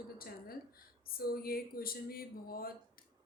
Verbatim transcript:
to the channel. So ये question भी बहुत